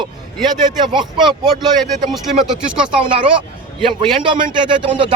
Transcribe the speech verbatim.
ఏదైతే వక్ఫ్ బోర్డులో ఏదైతే ముస్లింలతో తీసుకొస్తా ఉన్నారో ఎండోమెంట్ ఏదైతే ఉందో